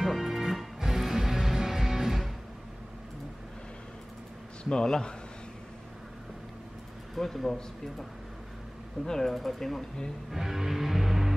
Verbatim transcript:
Smöla. Det går inte bara att spela. Den här har jag hört innan.